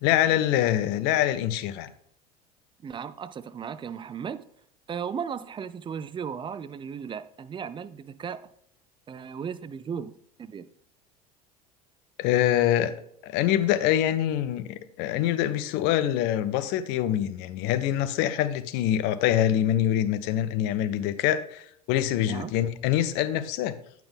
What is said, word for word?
لا على ال- لا على الانشغال. نعم، أتفق معك يا محمد. آه، وما النصيحة التي توجهها لمن يريد الع- أن يعمل بذكاء آه، وليس بجهد كبير؟ آه، أن يبدأ يعني أن يبدأ بسؤال بسيط يوميا. يعني هذه النصيحة التي أعطيها لمن يريد مثلا أن يعمل بذكاء وليس بجهد. نعم. يعني أن يسأل نفسه: